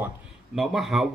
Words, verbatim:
nó mà háo